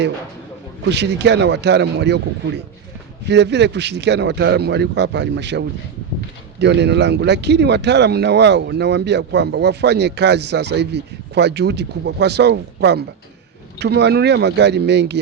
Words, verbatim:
kushirikiana na wataalamu walioko kule, vile vile kushirikiana na wataalamu walioko hapa halmashauri. Ndio neno langu, lakini wataalamu na wao nawaambia kwamba wafanye kazi sasa hivi kwa juhudi kubwa, kwa sababu kwamba tumewanunulia magari mengi.